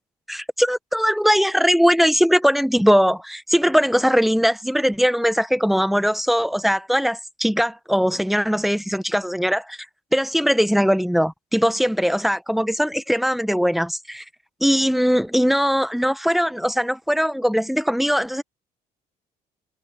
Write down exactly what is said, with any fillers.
Encima todo el mundo ahí es re bueno y siempre ponen tipo, siempre ponen cosas re lindas, siempre te tiran un mensaje como amoroso, o sea, todas las chicas o señoras, no sé si son chicas o señoras, pero siempre te dicen algo lindo, tipo siempre, o sea, como que son extremadamente buenas. Y, mm, y no, no fueron, o sea, no fueron complacientes conmigo, entonces